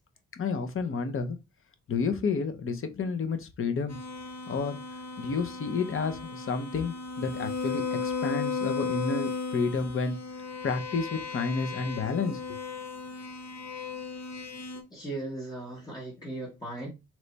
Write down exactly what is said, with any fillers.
I often wonder, do you feel discipline limits freedom, or do you see it as something that actually expands our inner freedom when practiced with kindness and balance? Yes, uh, I agree your point.